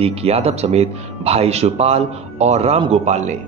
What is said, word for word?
यादव समेत भाई शिवपाल और राम गोपाल ने